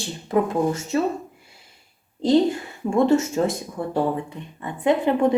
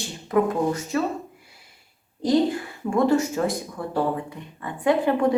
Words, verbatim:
пропущу і буду щось готувати. А це вже буде